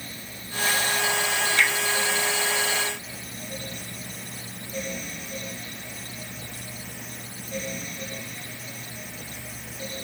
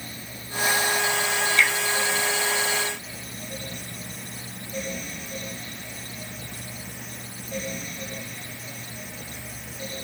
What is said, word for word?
(no speech)